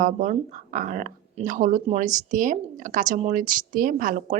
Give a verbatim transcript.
লবণ আর হলুদ মরিচ দিয়ে কাঁচা মরিচ দিয়ে ভালো করে